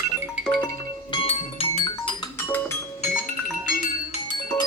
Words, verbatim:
(no speech)